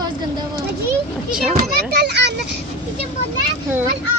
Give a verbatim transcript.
गंदा हुआ। अच्छा कल आना, बोलना